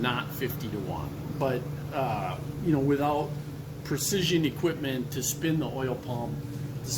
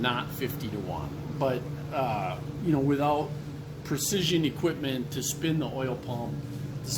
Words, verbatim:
not fifty to one. But, uh, you know, without precision equipment to spin the oil pump,